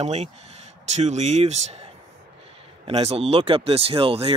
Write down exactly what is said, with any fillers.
family, two leaves. And as I look up this hill, they